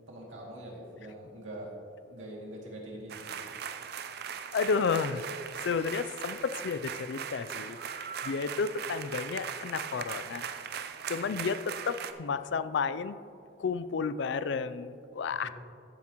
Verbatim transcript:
teman kamu yang yang enggak enggak ini enggak jaga diri. Aduh, sebetulnya sempet sih ada cerita sih. Dia itu tetangganya kena corona, cuman dia tetap maksa main kumpul bareng. Wah,